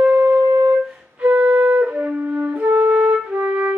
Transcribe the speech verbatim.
(no speech)